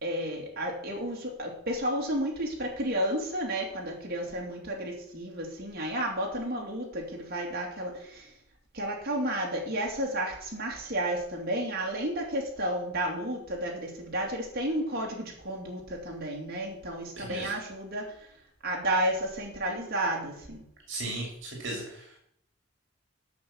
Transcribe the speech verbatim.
É, eu uso, o pessoal usa muito isso para criança, né? Quando a criança é muito agressiva, assim, aí ah, bota numa luta que ele vai dar aquela, aquela acalmada. E essas artes marciais também, além da questão da luta, da agressividade, eles têm um código de conduta também, né? Então isso também ajuda a dar essa centralizada, assim. Sim, com certeza.